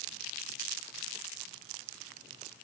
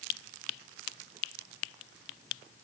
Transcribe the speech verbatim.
(no speech)